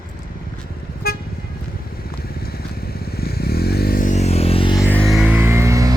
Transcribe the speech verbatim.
(no speech)